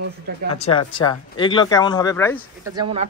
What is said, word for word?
আচ্ছা আচ্ছা, এগুলো কেমন হবে প্রাইস? এটা যেমন আট